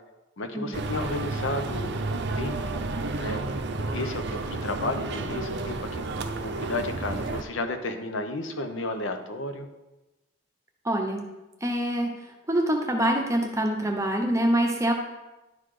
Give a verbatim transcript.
Como é que você finalmente sabe? Bem, esse é o tempo de trabalho, esse é o tempo aqui na cuidar de casa. Você já determina isso? É meio aleatório? Olha, eh, quando eu tô no trabalho, eu tento estar no trabalho, né, mas se é